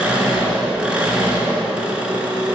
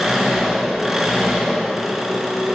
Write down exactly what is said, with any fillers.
(no speech)